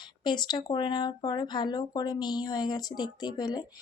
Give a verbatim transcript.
পেস্টটা করে নেওয়ার পরে ভালো করে মিহি হয়ে গেছে দেখতেই পেলে।